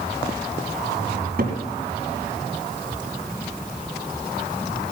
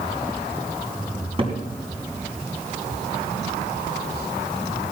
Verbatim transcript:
(no speech)